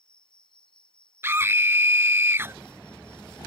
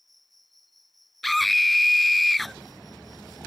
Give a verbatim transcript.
(no speech)